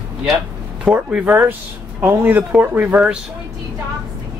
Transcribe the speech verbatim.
Yep. Port reverse. Only the port reverse. Pointy dock sticking